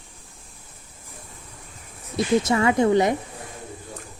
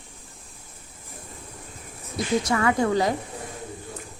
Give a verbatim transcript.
इथे चहा ठेवलाय